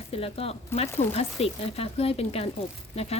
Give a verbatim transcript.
เสร็จแล้วก็มัดถุงพลาสติกนะคะเพื่อให้เป็นการอบนะคะ